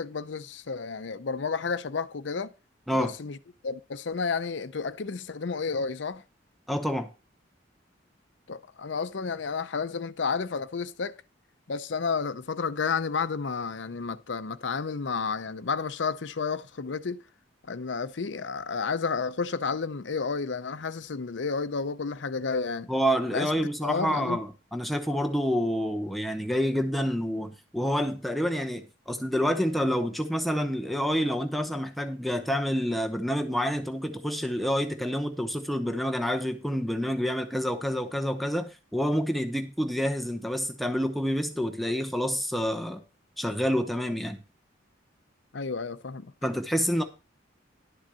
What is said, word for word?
بدرس يعني برمجة حاجة شبهكم كده. بس اه. مش بس أنا يعني أنتوا أكيد بتستخدموا إيه آي صح؟ اه طبعا. طب أنا أصلا يعني أنا حاليا زي ما أنت عارف أنا فول ستاك. بس أنا الفترة الجاية يعني بعد ما يعني ما أت- ما أتعامل مع يعني بعد ما أشتغل فيه شوية وآخد خبرتي إن في عايز أخش أتعلم إيه آي لأن أنا حاسس إن ال إيه آي ده هو كل حاجة جاية يعني. هو ال بحيث إيه آي إن بصراحة، هو أتعلم. أنا شايفه برضو يعني جاي جدا، و- وهو تقريبا يعني أصل دلوقتي أنت لو بتشوف مثلا ال إيه آي، لو أنت مثلا محتاج تعمل برنامج معين، أنت ممكن تخش ال إيه آي تكلمه توصف له البرنامج، أنا عايزه يكون البرنامج بيعمل كذا وكذا وكذا وكذا، وهو ممكن يديك كود جاهز، أنت بس تعمل له كوبي بيست وتلاقيه خلاص آه، شغال وتمام يعني. أيوه أيوه فاهمك. فأنت تحس إن